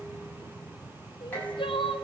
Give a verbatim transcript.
(no speech)